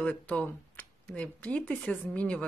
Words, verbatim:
то не бійтеся змінювати